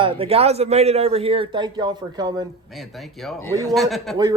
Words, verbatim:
Uh, the guys that made it over here, thank y'all for coming. Man, thank y'all. We want we